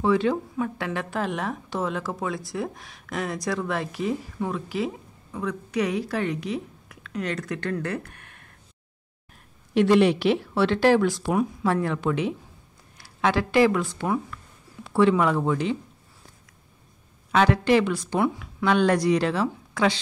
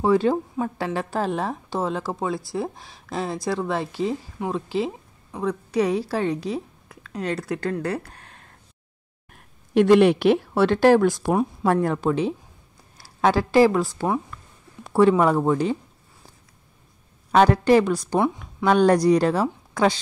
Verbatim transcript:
ഒരു മട്ടൻ്റെ തല തോലൊക്കെ പൊളിച്ച് ചെറുതാക്കി നുറുക്കി വൃത്തിയായി കഴുകി എടുത്തിട്ടുണ്ട്. ഇതിലേക്ക് ഒരു ടേബിൾ സ്പൂൺ മഞ്ഞൾപ്പൊടി, അര ടേബിൾ സ്പൂൺ കുരുമുളക് പൊടി, അര ടേബിൾ സ്പൂൺ നല്ല ജീരകം ക്രഷ്